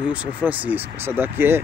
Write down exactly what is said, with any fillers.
Rio São Francisco. Essa daqui é